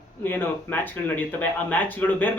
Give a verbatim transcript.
ಏನು ಮ್ಯಾಚ್ಗಳು ನಡೆಯುತ್ತವೆ. ಆ ಮ್ಯಾಚ್ಗಳು ಬೇರೆ